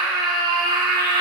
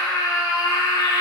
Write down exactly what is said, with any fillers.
(no speech)